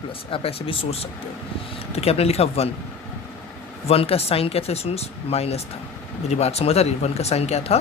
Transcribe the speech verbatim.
Plus, आप ऐसे भी सोच सकते हो। तो क्या आपने लिखा वन, वन का साइन क्या था स्टूडेंट्स, माइनस था। मेरी बात समझ आ रही है, वन का साइन क्या था,